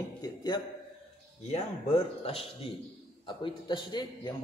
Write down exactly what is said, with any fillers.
tiap-tiap yang bertasydid. Apa itu tasydid? Yang